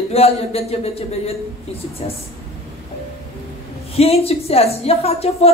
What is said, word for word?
Wel, je bent, je bent, je bent, geen succes. Geen succes. Je gaat je voor